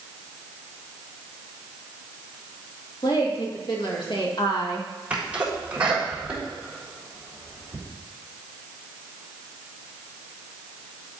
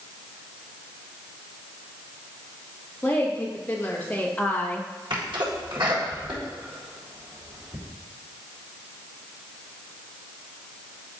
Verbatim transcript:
Play Take the Fiddler, say I.